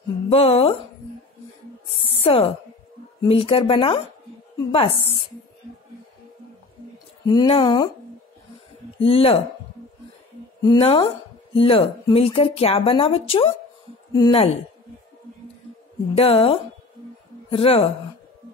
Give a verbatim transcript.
ब स मिलकर बना बस। न ल न ल मिलकर क्या बना बच्चों? नल। ड र